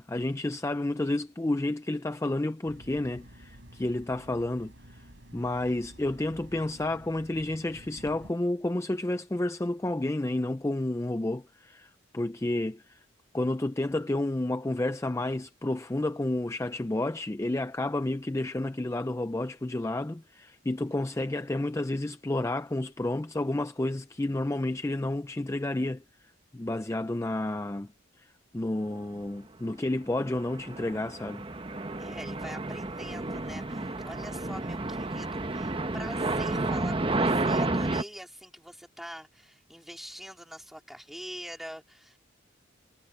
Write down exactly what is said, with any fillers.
A gente sabe muitas vezes o jeito que ele tá falando e o porquê, né, que ele tá falando. Mas eu tento pensar como a inteligência artificial como, como se eu estivesse conversando com alguém, né, e não com um robô. Porque quando tu tenta ter um- uma conversa mais profunda com o chatbot, ele acaba meio que deixando aquele lado robótico de lado e tu consegue até muitas vezes explorar com os prompts algumas coisas que normalmente ele não te entregaria, baseado na no, no que ele pode ou não te entregar, sabe? É, ele vai aprendendo, né? Olha só, meu querido, um prazer falar com você. Adorei assim que você está investindo na sua carreira,